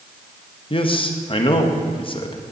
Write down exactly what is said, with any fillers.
"Yes, I know," he said.